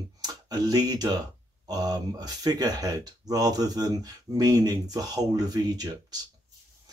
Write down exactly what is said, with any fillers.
a leader, um, a figurehead, rather than meaning the whole of Egypt.